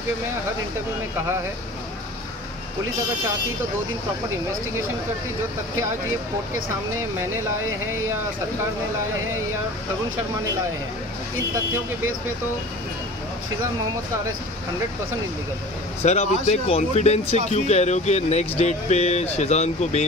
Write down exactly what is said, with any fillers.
कि मैं हर इंटरव्यू में कहा है, पुलिस अगर चाहती तो दो दिन प्रॉपर इन्वेस्टिगेशन करती। जो तथ्य आज ये कोर्ट के सामने मैंने लाए हैं या सरकार ने लाए हैं या तरुण शर्मा ने लाए हैं, इन तथ्यों के बेस पे तो शिजान मोहम्मद का अरेस्ट हंड्रेड परसेंट इलीगल है। सर, आप इतने कॉन्फिडेंस से क्यों कह रहे हो कि नेक्स्ट डेट पे शिजान को